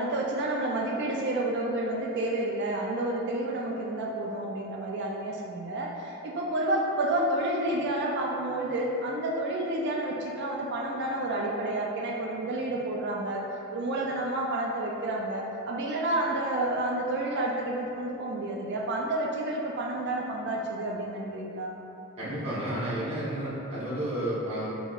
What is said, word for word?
அத வச்சு தான் நம்மள மதிப்பீடு செய்ற உறவுகள் வந்து தேவையில்ல. அந்த ஒரு தெளிவு நமக்கு இருந்தா போதும் அப்படின்ற மாரி அருமையா சொன்னீங்க. இப்போ பொதுவா பொதுவா தொழில் ரீதியாலாம் பார்க்கும்பொழுது, அந்த தொழில் ரீதியான வெற்றிக்கெல்லாம் வந்து பணம் தான ஒரு அடிப்படையா இருக்கு. ஏன்னா இப்போ ஒரு முதலீடு போடுறாங்க. ஒரு மூலதனமா பணத்த வைக்கிறாங்க. அப்படி இல்லன்னா அந்த அந்த தொழில் அடுத்த கட்டத்துக்கு கொண்டு போ முடியாது இல்லையா? அப்ப அந்த வெற்றிகளுக்கு பணம் தான பங்காற்றுது அப்படின்னு நினைக்கிறீங்களா? கண்டிப்பாங்க. ஆனா என்ன இருக்குன்னா, அது வந்து அ